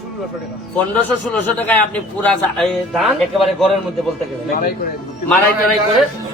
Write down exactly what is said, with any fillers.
পনেরোশো ষোলোশো টাকায় আপনি পুরা ধান একেবারে ঘরের মধ্যে বলতে গেলেন মারাই টারাই করে